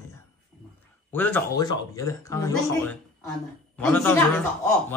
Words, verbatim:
我给他找，我找别的，看看有好的。啊，那完了到时候。